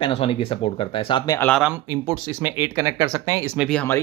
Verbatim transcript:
Panasonic भी support करता है। साथ में अलार्म इनपुट्स इसमें एट कनेक्ट कर सकते हैं, इसमें भी हमारी